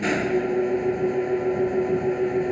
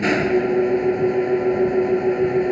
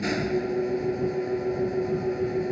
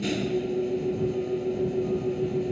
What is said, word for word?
(no speech)